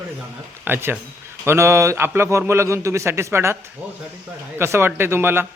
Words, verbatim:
अच्छा, पण आपला फॉर्म्युला घेऊन तुम्ही सॅटिस्फाईड आहात? हो, सॅटिस्फाईड आहे. कसं वाटतंय तुम्हाला?